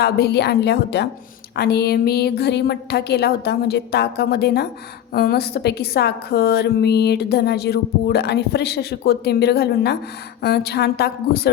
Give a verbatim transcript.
दाबेली आणल्या होत्या आणि मी घरी मठ्ठा केला होता. म्हणजे ताकामध्ये ना मस्तपैकी साखर, मीठ, धनाजिरू पूड आणि फ्रेश अशी कोथिंबीर घालून ना छान ताक घुसळ